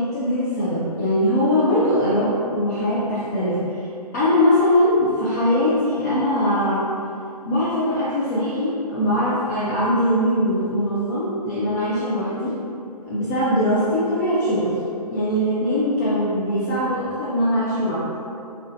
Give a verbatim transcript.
دي السبب، يعني هو برضه آآ وحاجات تختلف. أنا مثلًا في حياتي أنا باعرف آكل أكل صحّي، باعرف يبقى عندي يومي م منظّم، لإن أنا عايشة لوحدي بسبب دراستي وطبيعة شغلي، يعني الاتنين كانوا بيساعدوا أكتر إن أنا عايشة لوحدي.